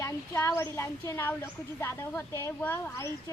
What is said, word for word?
त्यांच्या वडिलांचे नाव लखुजी जाधव होते व आईचे